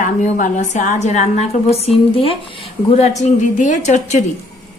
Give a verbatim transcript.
আমিও ভালো আছি। আজ রান্না করবো সিম দিয়ে গুঁড়া চিংড়ি দিয়ে চচ্চড়ি।